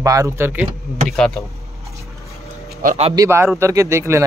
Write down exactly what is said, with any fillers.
बाहर उतर के दिखाता हूँ और अब भी बाहर उतर के देख लेना।